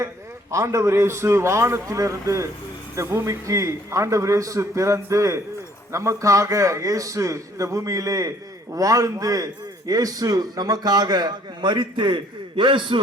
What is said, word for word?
ஆண்டவர் இயேசு வானத்திலிருந்து இந்த பூமிக்கு ஆண்டவர் இயேசு பிறந்து நமக்காக இயேசு இந்த பூமியிலே வாழ்ந்து இயேசு நமக்காக மரித்து இயேசு